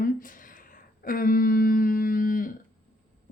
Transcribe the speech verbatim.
Ähm,